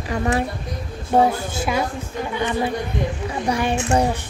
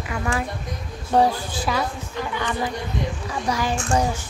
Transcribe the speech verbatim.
আমার বয়স সাত, আমার ভাইয়ের বয়স